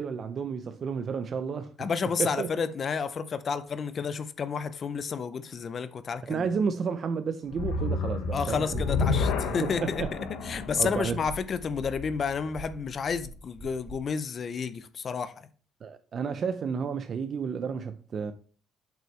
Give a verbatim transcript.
اللي عندهم يصفي لهم الفرقه ان شاء الله. يا باشا بص على فرقه نهائي افريقيا بتاع القرن كده، شوف كام واحد فيهم لسه موجود في الزمالك وتعالى احنا كده. عايزين مصطفى محمد بس نجيبه كده خلاص بقى اه فاهم. خلاص كده اتعشت. بس اه انا مش مع صحيح. فكره المدربين بقى، انا ما بحب، مش عايز ج- ج- جوميز يجي بصراحه يعني. انا شايف ان هو مش هيجي والاداره مش هت